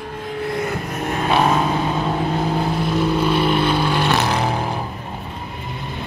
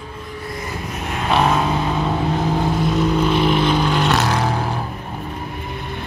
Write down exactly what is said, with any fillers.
(no speech)